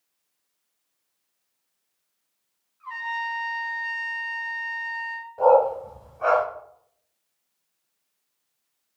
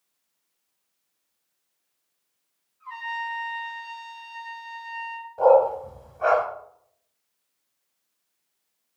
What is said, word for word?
(no speech)